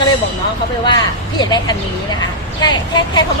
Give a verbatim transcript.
ก็เลยบอกน้องเขาไปว่าพี่อยากได้คันนี้นะคะแค่แค่แค่เขา